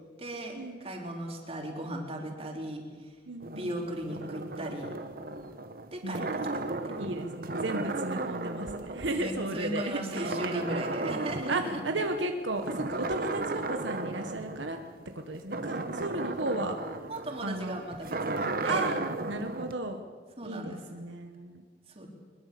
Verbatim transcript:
で買い物したりご飯食べたり美容クリニック行ったりで帰ってきたっていいですね。全部詰め込んでますね。ソウルでいっしゅうかんぐらいでああでも結構あそっかお友達お子さんにいらっしゃるからってことですね。ソウルの方はお友達がまた別にあなるほどそうなんですね。そう